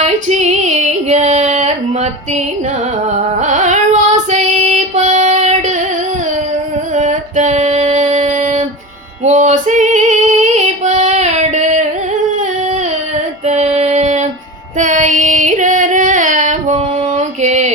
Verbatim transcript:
சீகர் மத்தினாள் ஓசைப்பாடு ஓசைப்பாடு தயிரவும் K